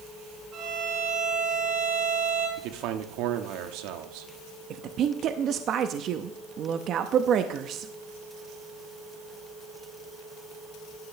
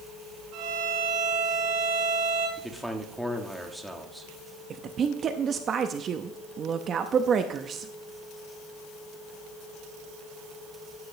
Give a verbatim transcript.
We could find a corner by ourselves. If the pink kitten despises you, look out for breakers.